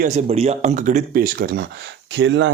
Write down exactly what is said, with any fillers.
ऐसे बढ़िया अंकगणित पेश करना, खेलना